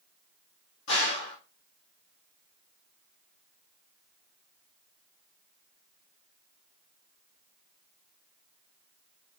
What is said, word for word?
(no speech)